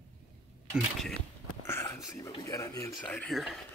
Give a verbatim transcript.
Okay, let's see what we got on the inside here.